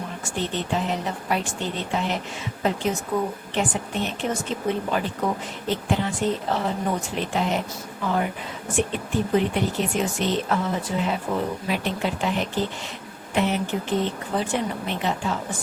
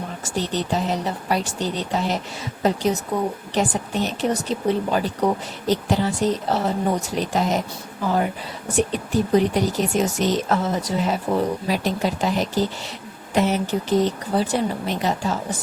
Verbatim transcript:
marks दे देता है, love bites दे देता है, बल्कि उसको कह सकते हैं कि उसकी पूरी बॉडी को एक तरह से नोच लेता है और उसे इतनी बुरी तरीके से उसे जो है वो मैटिंग करता है कि थैंक यू कि एक वर्जन ओमेगा था उस